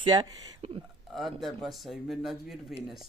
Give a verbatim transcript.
Ja. Ah, der was sei mir nicht wie Venus.